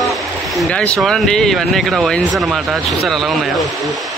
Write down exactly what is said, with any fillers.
Guys చూడండి, ఇవన్నీ ఇక్కడ వైన్స్ అన్నమాట. చూసారు ఎలా ఉన్నాయో.